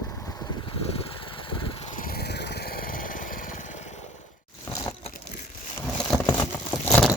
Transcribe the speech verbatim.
(no speech)